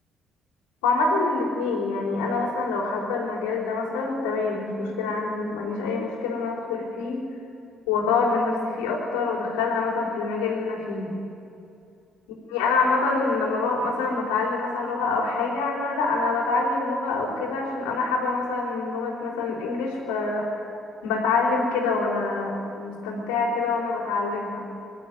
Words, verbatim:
وعامة الاتنين، يعني أنا مثلا لو حابة المجال ده مثلا تمام، مش مشكلة عندي، معنديش أي مشكلة إن أنا أدخل فيه وأطور من نفسي فيه أكتر وأدخلها مثلا في المجال اللي أنا فيه. يعني أنا عامة لما ببقى مثلا بتعلم مثلا لغة أو حاجة، أنا لأ، أنا بتعلم لغة أو كده عشان أنا حابة مثلا لغة مثلا الإنجليش، فبتعلم كده ومستمتعة كده وأنا بتعلمها.